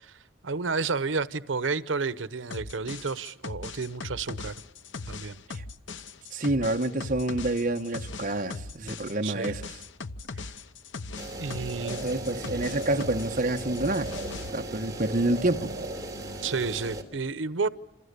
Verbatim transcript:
Alguna de esas bebidas tipo Gatorade que tienen electrolitos o, o tienen mucho azúcar también. Sí, normalmente son bebidas muy azucaradas, ese es el problema sí. de esas. Y... Entonces, pues, en ese caso, pues no estarías haciendo nada, perdiendo el tiempo. Sí, sí. ¿Y, y vos